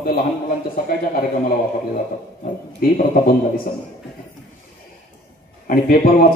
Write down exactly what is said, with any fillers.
लहान मुलांच्या सकाळच्या कार्यक्रमाला वापरले जातात. ही प्रथा बंद झाली समजा. आणि पेपर